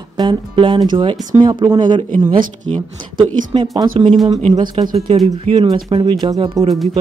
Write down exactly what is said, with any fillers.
Plan plan जो है इसमें आप लोगों ने अगर इन्वेस्ट किए तो इसमें पाँच सौ मिनिमम इन्वेस्ट कर सकते हैं। रिव्यू इन्वेस्टमेंट भी जाकर आप लोग रिव्यू